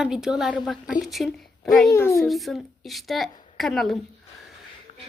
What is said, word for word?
videolara bakmak için burayı basırsın. İşte kanalım.